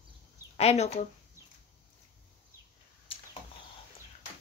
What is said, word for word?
I have no clue.